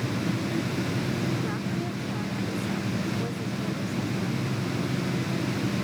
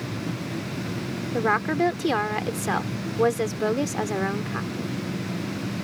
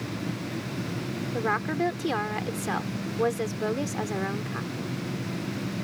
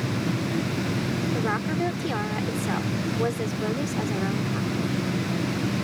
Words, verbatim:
The Rockerbilt tiara itself was as bogus as our own kind.